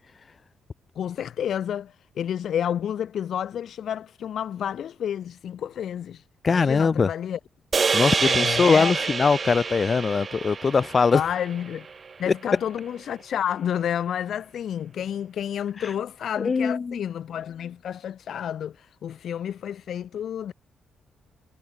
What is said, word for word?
Com certeza. Eles, é, alguns episódios eles tiveram que filmar várias vezes, cinco vezes. Imagina a Caramba. trabalheira. Nossa, já pensou lá no É. final o cara tá errando, né? To- eu toda fala. Ai, deve ficar todo mundo chateado, né? Mas assim, quem, quem entrou sabe que é assim, não pode nem ficar chateado. O filme foi feito